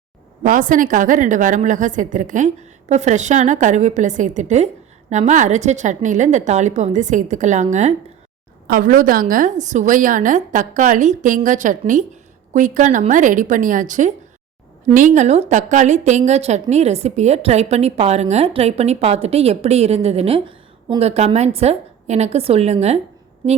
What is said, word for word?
வாசனைக்காக ரெண்டு வரமிளகாய் சேர்த்துருக்கேன். இப்போ ஃப்ரெஷ்ஷான கருவேப்பிலை சேர்த்துட்டு நம்ம அரைச்ச சட்னியில் இந்த தாளிப்பை வந்து சேர்த்துக்கலாங்க. அவ்வளோதாங்க, சுவையான தக்காளி தேங்காய் சட்னி குயிக்காக நம்ம ரெடி பண்ணியாச்சு. நீங்களும் தக்காளி தேங்காய் சட்னி ரெசிப்பியை ட்ரை பண்ணி பாருங்கள். ட்ரை பண்ணி பார்த்துட்டு எப்படி இருந்ததுன்னு உங்கள் கமெண்ட்ஸை எனக்கு சொல்லுங்கள்.